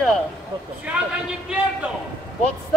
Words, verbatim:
Siadaj, nie pierdol!